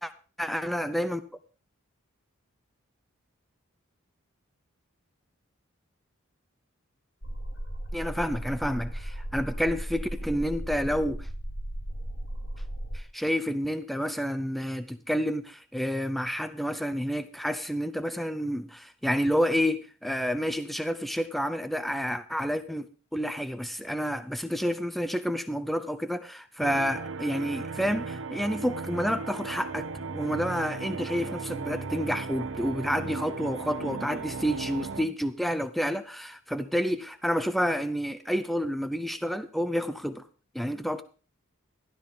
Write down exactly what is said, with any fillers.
انا دايما. انا فاهمك انا فاهمك انا بتكلم في فكره ان انت لو شايف ان انت مثلا تتكلم آه، مع حد مثلا هناك، حاسس ان انت مثلا يعني اللي هو ايه، آه، ماشي انت شغال في الشركه وعامل اداء ع- عالمي كل حاجه، بس انا بس انت شايف مثلا الشركه مش مقدراك او كده. ف يعني فاهم، يعني فكك ما دام بتاخد حقك، وما دام انت شايف نفسك بدات تنجح وبت- وبتعدي خطوه وخطوه وتعدي ستيج وستيج وتعلى وتعلى. فبالتالي انا بشوفها ان اي طالب لما بيجي يشتغل هو بياخد خبره. يعني انت تقعد